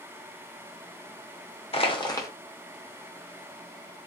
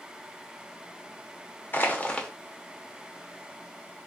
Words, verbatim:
(no speech)